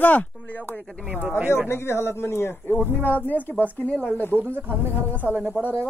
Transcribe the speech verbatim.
तुम ले जाओ, कोई दिक्कत नहीं। अभी उठने की भी हालत में नहीं है, उठने की हालत नहीं है इसकी, बस की नहीं है। लड़ ले, दो दिन से खाने नहीं खा रहा, साले ने पड़ा रहेगा।